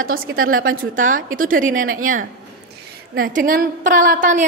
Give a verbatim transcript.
atau sekitar delapan juta itu dari neneknya. Nah, dengan peralatan